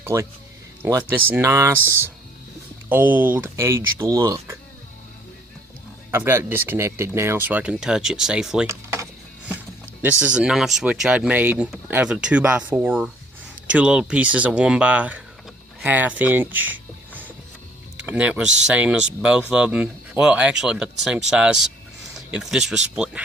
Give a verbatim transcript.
with this nice, old, aged look. I've got it disconnected now so I can touch it safely. This is a knife switch I'd made out of a two by four, two little pieces of one by half inch. And that was the same as both of them. Well, actually, about the same size if this was split in